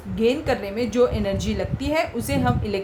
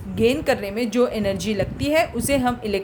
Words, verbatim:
gain करने में जो एनर्जी लगती है उसे हम इलेक्ट्रॉन